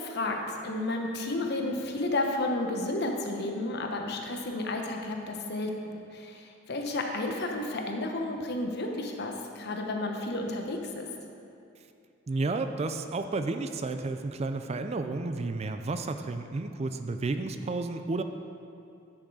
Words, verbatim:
Fragt. In meinem Team reden viele davon, gesünder zu leben, aber im stressigen Alltag klappt das selten. Welche einfachen Veränderungen bringen wirklich was, gerade wenn man viel unterwegs ist? Ja, dass auch bei wenig Zeit helfen kleine Veränderungen wie mehr Wasser trinken, kurze Bewegungspausen oder